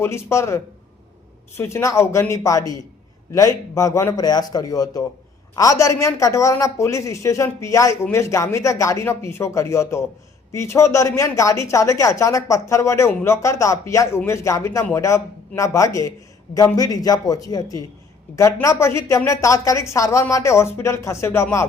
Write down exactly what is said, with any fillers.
Police પર સૂચના અવગણની પાડી લઈ ભાગવાનો પ્રયાસ કર્યો હતો. આ દરમિયાન કટવારાના પોલીસ સ્ટેશન પીઆઈ ઉમેશ ગામિતે ગાડીનો પીછો કર્યો હતો. પીછો દરમિયાન ગાડી ચાલકે અચાનક પથ્થર વડે હુમલો કરતા પીઆઈ ઉમેશ ગામિતના મોઢાના ભાગે ગંભીર ઈજા પહોંચી હતી. ઘટના પછી તેમને તાત્કાલિક સારવાર માટે હોસ્પિટલ ખસેડવામાં